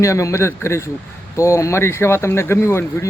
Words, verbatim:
અમે મદદ કરીશું. તો અમારી સેવા તમને ગમી હોય, વિડીયો